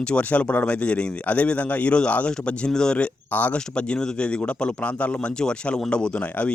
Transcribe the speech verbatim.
మంచి వర్షాలు పడడం అయితే జరిగింది. అదేవిధంగా ఈరోజు ఆగస్టు పద్దెనిమిదో ఆగస్టు పద్దెనిమిదో తేదీ కూడా పలు ప్రాంతాల్లో మంచి వర్షాలు ఉండబోతున్నాయి. అవి